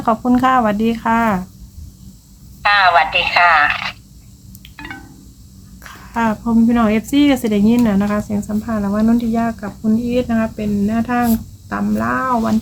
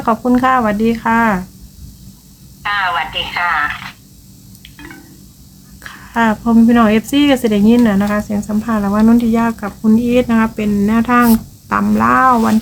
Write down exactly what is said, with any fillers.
ขอบคุณค่ะสวัสดีค่ะค่ะสวัสดีค่ะค่ะพอพี่น้องเอฟซีก็เสด็จยินนะคะเสียงสัมภาษณ์แล้วว่านนทิยากับคุณอีทนะคะเป็นแนวทางตำเล่าวัน